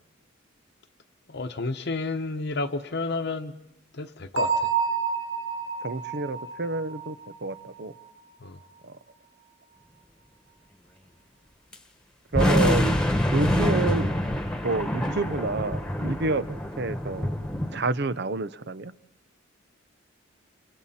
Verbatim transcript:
어, 정치인이라고 표현하면 돼도 될 것 같아. 정치인이라도 표현해도 될 것 같다고. 어. 어. 그러면 요즘 뭐 유튜브나 미디어 매체에서 자주 나오는 사람이야?